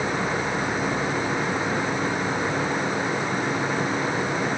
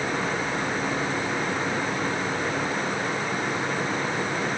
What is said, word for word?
(no speech)